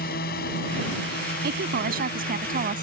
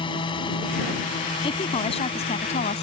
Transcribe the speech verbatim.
Hey Google, I start this Capitola.